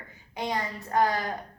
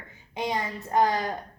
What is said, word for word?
And uh,